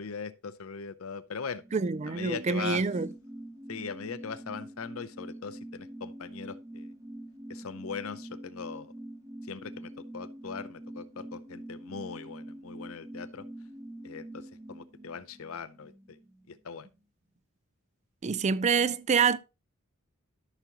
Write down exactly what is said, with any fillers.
olvida esto, se me olvida todo. Pero bueno, claro, a medida que vas, sí, a medida que vas avanzando y sobre todo si tenés compañeros que, que son buenos, yo tengo, siempre que me tocó actuar, me tocó actuar con gente muy buena, muy buena en el teatro. Eh, entonces como que te van llevando, ¿viste? Y está bueno. Y siempre es teatro